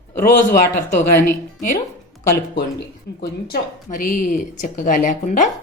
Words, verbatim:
Rose వాటర్తో కానీ మీరు కలుపుకోండి. కొంచెం మరీ చిక్కగా లేకుండా